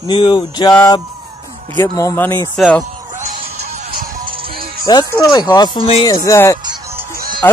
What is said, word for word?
new job to get more money, so that's really hard for me, is that